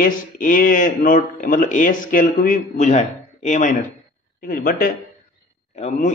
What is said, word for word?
S A note मतलब a scale को भी बुझाए ए माइनर ठीक है बट